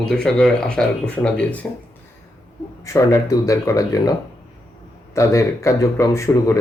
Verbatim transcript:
বঙ্গোপসাগরে আসার ঘোষণা দিয়েছে শরণার্থী উদ্ধার করার জন্য তাদের কার্যক্রম শুরু করে